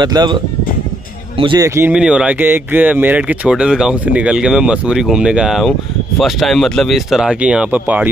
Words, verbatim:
मतलब मुझे यकीन भी नहीं हो रहा है कि एक मेरठ के छोटे से गांव से निकल के मैं मसूरी घूमने का आया हूँ फर्स्ट टाइम। मतलब इस तरह की यहाँ पर पहाड़ी